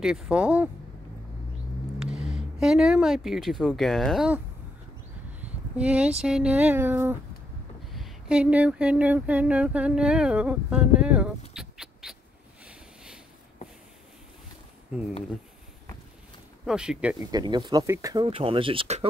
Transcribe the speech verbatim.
Beautiful. Hello, my beautiful girl. Yes, hello. Hello, hello, hello, hello, hello. Hmm. Oh, she's getting a fluffy coat on as it's cold.